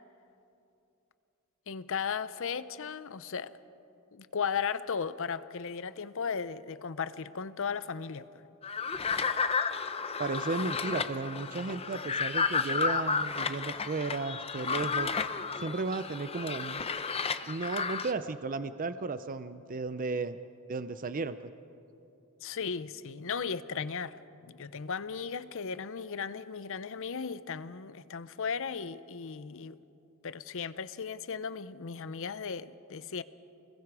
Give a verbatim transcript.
en cada fecha, o sea, cuadrar todo para que le diera tiempo de, de- de compartir con toda la familia, pues. Parece mentira, pero mucha gente, a pesar de que lleve años viviendo fuera, esté lejos, siempre van a tener como un, no, no un pedacito, la mitad del corazón de donde, de donde salieron, pues. Sí, sí, no, y extrañar. Yo tengo amigas que eran mis grandes, mis grandes amigas y están, están fuera y, y- y- pero siempre siguen siendo mis, mis amigas de, de siempre.